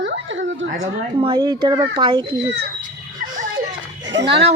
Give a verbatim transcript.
মায়ের এটার আবার পায়ে কি হয়েছে? না না